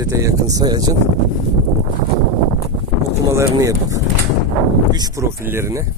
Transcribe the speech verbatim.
de yakın sayacın okumalarını yapıp güç profillerini